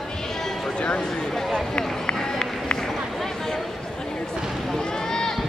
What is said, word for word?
Jackson.